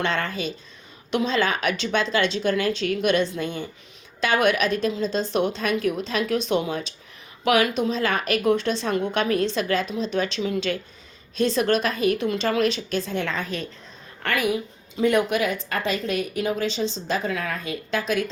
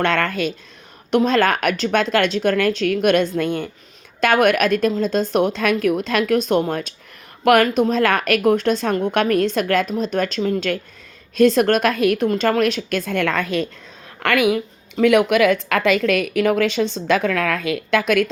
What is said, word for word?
होणार आहे. तुम्हाला अजिबात काळजी करण्याची गरज नाही आहे. त्यावर आदित्य म्हणत असतो, थँक्यू थँक्यू सो मच. पण तुम्हाला एक गोष्ट सांगू का मी, सगळ्यात महत्त्वाची म्हणजे हे सगळं काही तुमच्यामुळे शक्य झालेलं आहे आणि मी लवकरच आता इकडे इनॉग्रेशनसुद्धा करणार आहे. त्याकरिता